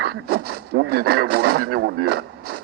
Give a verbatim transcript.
우리 니네 모르겠냐고, 니.